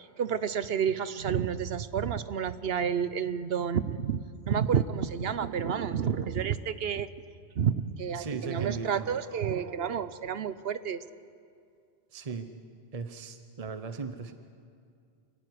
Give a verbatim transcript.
que un profesor se dirija a sus alumnos de esas formas, como lo hacía el, el don... No me acuerdo cómo se llama, pero vamos, el profesor este que, que sí, tenía unos que... tratos que, que, vamos, eran muy fuertes. Sí, es, la verdad es impresionante.